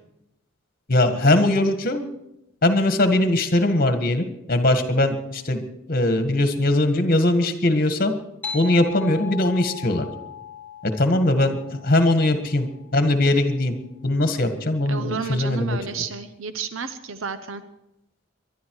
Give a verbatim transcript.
Ya hem o yorucu hem de mesela benim işlerim var diyelim. Yani başka ben işte e, biliyorsun yazılımcıyım. Yazılım işi geliyorsa onu yapamıyorum. Bir de onu istiyorlar. E tamam da ben hem onu yapayım hem de bir yere gideyim. Bunu nasıl yapacağım? E olur Onu mu canım çözemedim öyle açıkçası. şey? Yetişmez ki zaten.